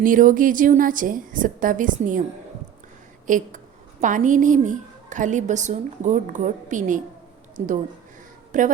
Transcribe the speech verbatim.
निरोगी जीवनाचे सत्तावीस नियम. एक. पाणी नेहमी खाली बसून घोट घोट पिणे. दोन.